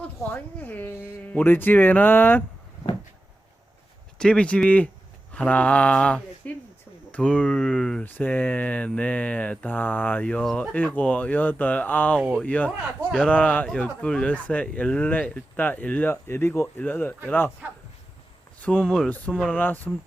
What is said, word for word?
우리 집에는 제비집이 하나, 둘, 셋, 넷, 다, 여, 일곱, 여덟, 아홉, 열, 열하나, 열둘, 열셋, 열넷, 열다, 열여, 열일곱, 열여덟, 열아홉, 스물, 스물하나, 스물,